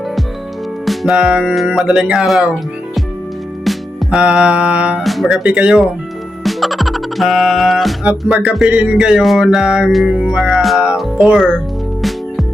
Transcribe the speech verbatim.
ng madaling araw. Uh, magkape kayo. Uh, at magkape din kayo ng mga four